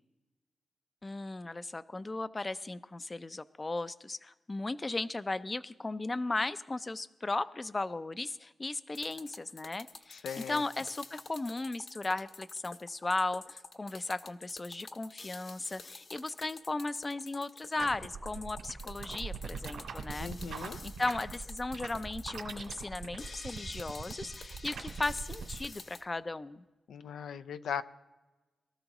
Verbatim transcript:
Hum, olha só, quando aparecem conselhos opostos, muita gente avalia o que combina mais com seus próprios valores e experiências, né? Então, é Certo. super comum misturar reflexão pessoal, conversar com pessoas de confiança e buscar informações em outras áreas, como a psicologia, por exemplo, né? Uhum. Então, a decisão geralmente une ensinamentos religiosos e o que faz sentido para cada um. Ah, é verdade.